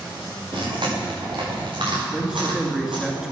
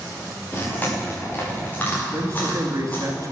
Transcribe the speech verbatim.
Good chicken brisket